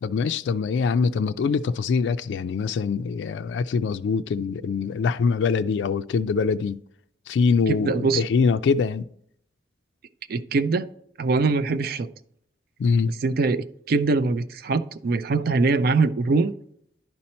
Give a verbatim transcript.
طب ماشي، طب ما ايه يا عم، طب ما تقول لي تفاصيل الاكل، يعني مثلا اكل مظبوط، ال- ال- اللحمه بلدي او الكبده بلدي، كبده، فينو بص. طحينه كده يعني. الكبده، هو انا ما بحبش الشطه. امم. بس انت الكبده لما بتتحط ويتحط عليها معاها القرون،